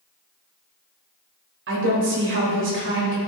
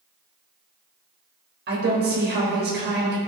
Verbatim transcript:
I don't see how his kind